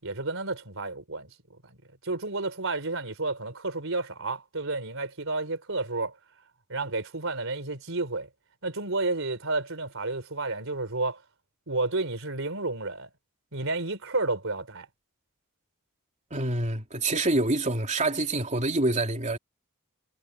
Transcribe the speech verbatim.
也是跟他的惩罚有关系。我感觉就是中国的处罚就像你说的，可能克数比较少，对不对？你应该提高一些克数，让给触犯的人一些机会。那中国也许他的制定法律的出发点就是说，我对你是零容忍，你连一克都不要带。嗯，其实有一种杀鸡儆猴的意味在里面。